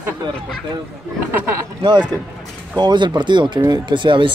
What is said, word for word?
No, es que, ¿cómo ves el partido? Que, que sea